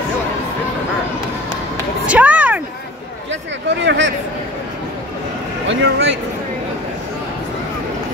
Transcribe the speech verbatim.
Turn! Jessica, go to your hips. On your right.